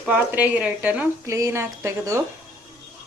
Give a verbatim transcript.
ಪಾತ್ರೆಗಿರೋ ಹಿಟ್ಟನ್ನು ಕ್ಲೀನಾಗಿ ತೆಗೆದು